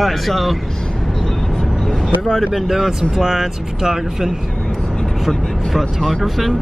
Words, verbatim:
All right, so we've already been doing some flying, some photographing, for photographing.